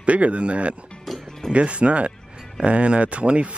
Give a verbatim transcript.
bigger than that. I guess not. And uh, twenty